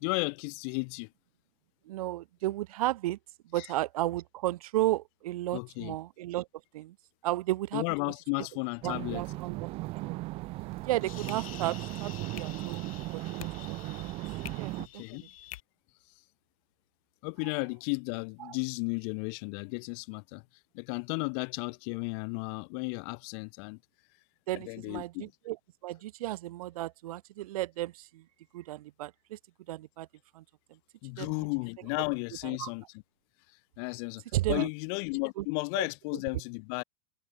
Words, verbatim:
Do you want your kids to hate you? No, they would have it, but I, I would control a lot Okay. more, a lot of things. I would, they would And have what the about instead of smartphone and one one tablets? one more control. Yeah, they could have tabs. Tabs will be at home for the notice of things. Yeah, Okay. definitely. Hope you know that the kids that this new generation they are getting smarter. They can turn off that child care when you're not when you're absent and Then and it then is they my duty. It's my duty as a mother to actually let them see the good and the bad. Place the good and the bad in front of them. Teach them how to good. take care Now of the you're good and saying something. Now you're saying something. teach them But you, you know you teach must them you must not expose them to the bad.